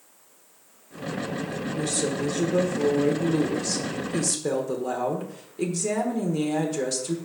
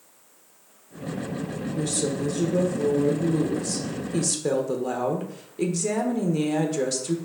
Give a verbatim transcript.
Mister Elizabeth Lloyd Lewis, he spelled aloud, examining the address through